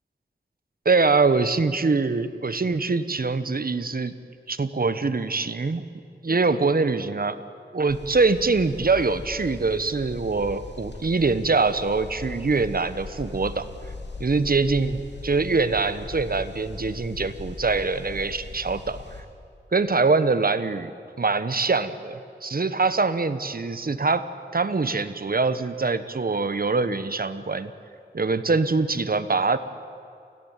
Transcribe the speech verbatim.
对啊，我兴趣我兴趣其中之一是出国去旅行，也有国内旅行啊。我最近比较有趣的是，我五一连假的时候去越南的富国岛，就是接近就是越南最南边接近柬埔寨的那个小岛，跟台湾的兰屿蛮像的，只是它上面其实是它它目前主要是在做游乐园相关，有个珍珠集团把它